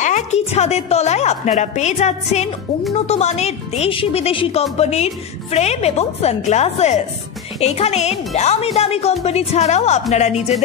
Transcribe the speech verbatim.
একই ছাদের তলায় আপনারা পেয়ে যাচ্ছেন উন্নত মানের দেশি বিদেশি কোম্পানির ফ্রেম এবং সানগ্লাসেস। এখানে নামি দামি কোম্পানি ছাড়াও আপনারা নিজেদের